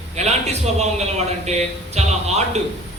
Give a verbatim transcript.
ఎలాంటి స్వభావం గలవాడంటే చాలా హార్డ్